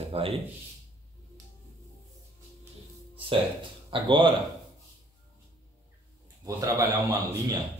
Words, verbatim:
Vai. Certo. Agora, vou trabalhar uma linha